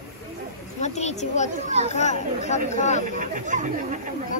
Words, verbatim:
Смотрите, вот ха-ха-ха.